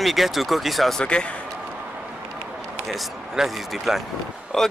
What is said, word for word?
Let me get to Koki's house, okay? Yes, that is the plan. Okay.